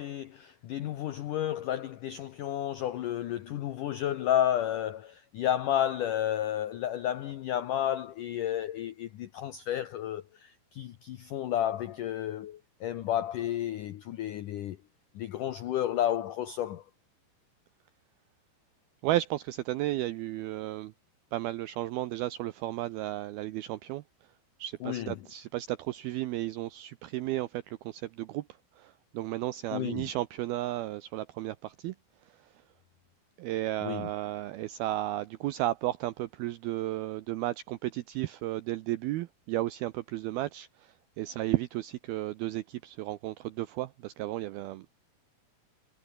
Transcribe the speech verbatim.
des, des nouveaux joueurs de la Ligue des Champions, genre le, le tout nouveau jeune là, euh, Yamal, euh, Lamine Yamal, et, euh, et, et des transferts euh, qui, qui font là avec euh, Mbappé et tous les, les, les grands joueurs là aux grosses sommes. Ouais, je pense que cette année, il y a eu euh, pas mal de changements déjà sur le format de la, la Ligue des Champions. Je sais pas si t'as, Oui, je sais pas si t'as trop suivi, mais ils ont supprimé en fait le concept de groupe. Donc maintenant, c'est un mini oui, championnat euh, sur la première partie. Et, oui, euh, et ça, du coup, ça apporte un peu plus de, de matchs compétitifs euh, dès le début. Il y a aussi un peu plus de matchs. Et ça évite aussi que deux équipes se rencontrent deux fois. Parce qu'avant, il y avait un,